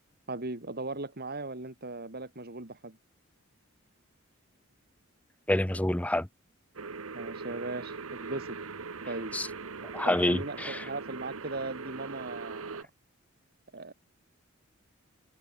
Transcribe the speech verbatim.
حبيبي ادور لك معايا ولا انت بالك مشغول بحد؟ بالي مشغول بحد. ماشي يا باشا اتبسط. طيب آه حبيبي. خلينا خ- هقفل معاك كده ادي ماما